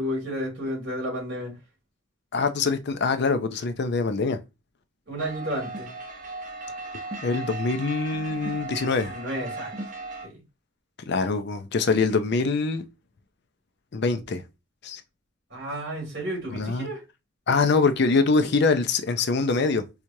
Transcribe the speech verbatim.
Imagínate estudiante de la pandemia. Ah, tú saliste, en- ah, claro, pues tú saliste de pandemia. Un añito antes. El dos mil diecinueve. No es exacto. Sí. Claro, pues, yo salí el dos mil veinte. Sí. Ah, ¿en serio? ¿Y tuviste No. gira? Ah, no, porque yo, yo tuve gira el s- en segundo medio.